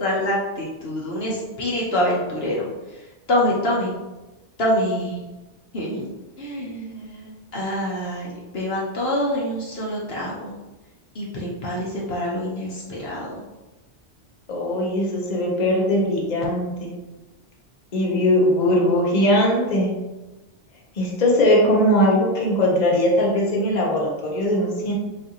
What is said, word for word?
la actitud, un espíritu aventurero. Tome, tome, tome. Ay, beban todo en un solo trago y prepárese para lo inesperado. Hoy eso se ve verde brillante y burbujeante. Esto se ve como algo que encontraría tal vez en el laboratorio de un científico.